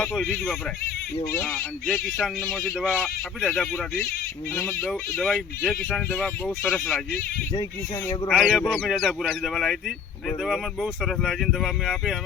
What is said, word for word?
તો એ જ વપરાય એવું. હા, અને જે કિસાનમાંથી દવા આપી રાજાપુરાથી દવા જે કિસાનની દવા બહુ સરસ લાગી. જે કિસાન એગ્રો રાજાપુરાથી દવા લાવી હતી, એ દવામાં બહુ સરસ લાગી. દવા મેં આપી.